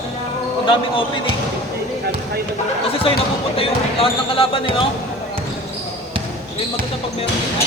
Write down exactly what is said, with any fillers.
Ang daming opening. Kasi sa'yo napupunta yung lahat ng kalaban eh, no? Yung maganda pag meron din.